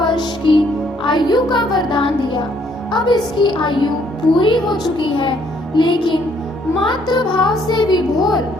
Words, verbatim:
वर्ष की आयु का वरदान दिया। अब इसकी आयु पूरी हो चुकी है, लेकिन मातृभाव से विभोर